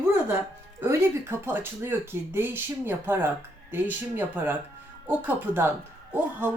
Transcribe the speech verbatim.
Burada öyle bir kapı açılıyor ki değişim yaparak, değişim yaparak o kapıdan, o havuç